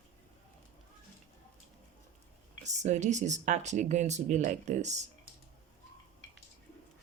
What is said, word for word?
So this is actually going to be like this.